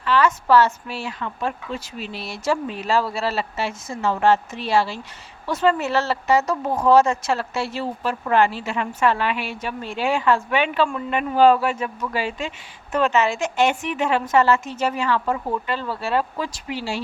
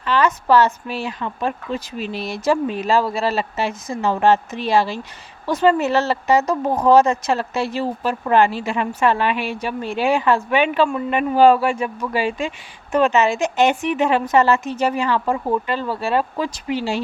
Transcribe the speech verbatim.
आस पास में यहाँ पर कुछ भी नहीं है। जब मेला वगैरह लगता है, जैसे नवरात्रि आ गई, उसमें मेला लगता है तो बहुत अच्छा लगता है। ये ऊपर पुरानी धर्मशाला है। जब मेरे हस्बैंड का मुंडन हुआ होगा, जब वो गए थे तो बता रहे थे ऐसी धर्मशाला थी, जब यहाँ पर होटल वगैरह कुछ भी नहीं